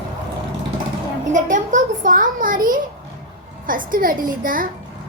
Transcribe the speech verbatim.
இந்த டெம்போக்கு ஃபார்ம் மாதிரி first battle இதுதான்.